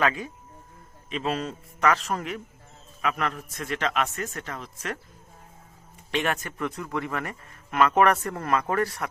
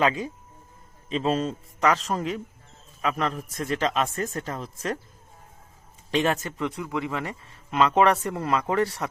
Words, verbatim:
লাগে এবং তার সঙ্গে আপনার হচ্ছে যেটা আসে সেটা হচ্ছে এই গাছে প্রচুর পরিমাণে মাকড় আসে এবং মাকড়ের সাথে